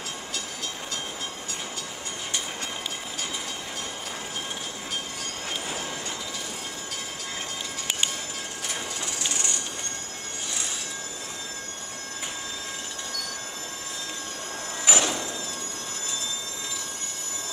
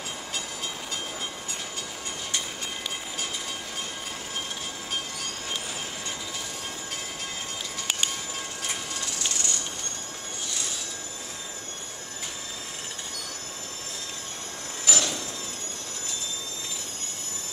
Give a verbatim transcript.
(no speech)